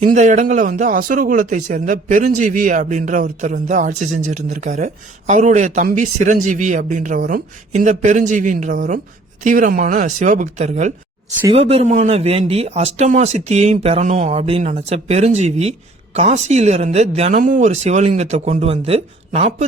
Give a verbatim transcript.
இந்த இடங்களை வந்து அசுரகுலத்தை சேர்ந்த பெருஞ்சீவி அப்படின்ற ஒருத்தர் வந்து ஆட்சி செஞ்சு இருந்திருக்காரு. அவருடைய தம்பி சிரஞ்சீவி அப்படின்றவரும் இந்த பெருஞ்சீவின்றவரும் தீவிரமான சிவபக்தர்கள். சிவபெருமான வேண்டி அஷ்டமா சித்தியையும் பெறணும் அப்படின்னு நினைச்ச பெருஞ்சீவி காசியிலிருந்து தினமும் ஒரு சிவலிங்கத்தை கொண்டு வந்து நாற்பத்தி